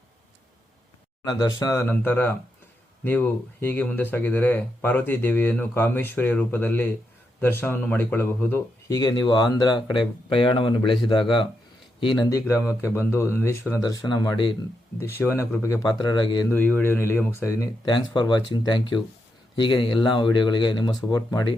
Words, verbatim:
ದರ್ಶನದ ನಂತರ ನೀವು ಹೀಗೆ ಮುಂದೆ ಸಾಗಿದರೆ ಪಾರ್ವತಿ ದೇವಿಯನ್ನು ಕಾಮೇಶ್ವರಿಯ ರೂಪದಲ್ಲಿ ದರ್ಶನವನ್ನು ಮಾಡಿಕೊಳ್ಳಬಹುದು. ಹೀಗೆ ನೀವು ಆಂಧ್ರ ಕಡೆ ಪ್ರಯಾಣವನ್ನು ಬೆಳೆಸಿದಾಗ ಈ ನಂದಿ ಗ್ರಾಮಕ್ಕೆ ಬಂದು ನಂದೀಶ್ವರನ ದರ್ಶನ ಮಾಡಿ ಶಿವನ ಕೃಪೆಗೆ ಪಾತ್ರರಾಗಿ ಎಂದು ಈ ವಿಡಿಯೋನ ಇಲ್ಲಿಗೆ ಮುಗಿಸ್ತಾ ಇದ್ದೀನಿ. Thanks for watching. Thank you. ಹೀಗೆ ಎಲ್ಲ ವಿಡಿಯೋಗಳಿಗೆ ನಿಮ್ಮ ಸಪೋರ್ಟ್ ಮಾಡಿ.